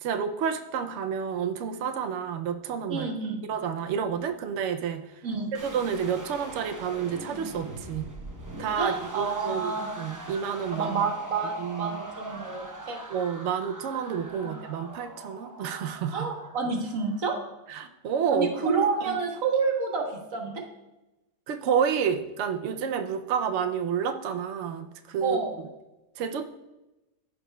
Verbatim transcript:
진짜 로컬 식당 가면 엄청 싸잖아. 몇 천 원 막 응, 이러잖아. 이러거든? 근데 이제 응, 제주도는 이제 몇 천 원짜리 밥은 이제 찾을 수 없지. 다 아, 이만 원, 이만 원 막, 막. 만, 만, 만 오천 원 이렇게? 어, 만 오천 원도 못 본 것 같아. 만 팔천 원? 아니, 진짜? 아니, 오, 그러게. 그러면은 서울보다 비싼데? 그 거의, 그러니까 요즘에 물가가 많이 올랐잖아. 그, 어. 제주